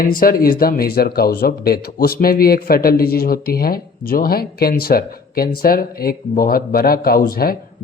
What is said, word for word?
Cancer is the major cause of death, उसमें भी एक फैटल डिजीज होती है जो है कैंसर। कैंसर एक बहुत बड़ा काउज है